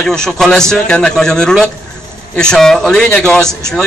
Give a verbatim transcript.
Nagyon sokan leszünk, ennek nagyon örülök, és a, a lényeg az, és